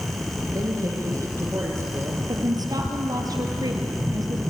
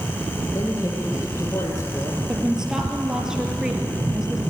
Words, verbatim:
But in Scotland lost her freedom and could